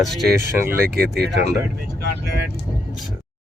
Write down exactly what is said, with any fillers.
സ്റ്റേഷനിലേക്ക് എത്തിയിട്ടുണ്ട്.